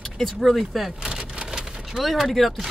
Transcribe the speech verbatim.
It's really thick. It's really hard to get up the